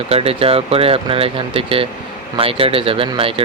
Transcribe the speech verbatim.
কার্ডে যাওয়ার পরে আপনারা এখান থেকে মাই কার্ডে যাবেন। মাই কার্ড